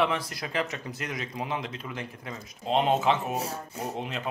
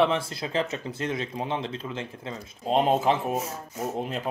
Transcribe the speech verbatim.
Ben size şaka yapacaktım, size diyecektim, ondan da bir türlü denk getirememiştim. O ama o kanka o, o onu yapamam.